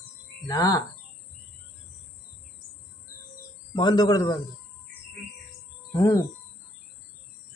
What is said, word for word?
না বন্ধ করে দেবো একদম। হুম